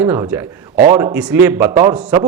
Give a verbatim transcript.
ना हो जाए। और इसलिए बतौर सबूत